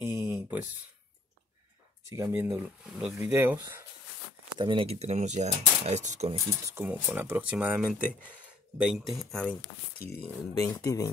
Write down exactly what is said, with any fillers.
y pues sigan viendo los videos. También aquí tenemos ya a estos conejitos como con aproximadamente veinte a veinte, veinte, veinte